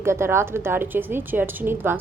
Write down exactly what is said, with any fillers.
గత రాత్రి దాడి చేసి చర్చిని ధ్వంసం